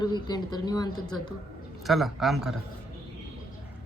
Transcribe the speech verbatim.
Weekend तर निवांतच जातो. चला काम करा.